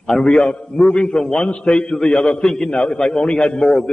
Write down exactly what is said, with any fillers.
And we are moving from one state to the other, thinking now, if I only had more of this.